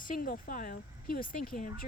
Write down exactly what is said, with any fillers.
single file. He was thinking of